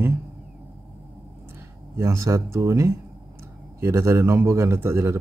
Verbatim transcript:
Yang satu ni, okay, dah tak ada nombor kan, letak je lah